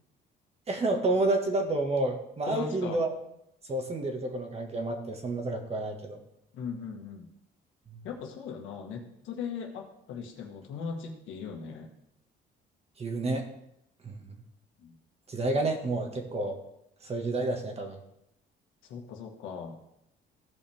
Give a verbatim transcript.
え、でも友達だと思う。まあ、友会う頻度達か。は、そう、住んでるところの関係もあって、そんな高くはないけど。うんうんうん。やっぱそうよな。ネットで会ったりしても友達っていいよね。言うね。うん、時代がね、もう結構、そういう時代だしね、多分。そうかそうか。